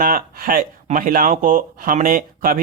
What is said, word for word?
है। महिलाओं को हमने कभी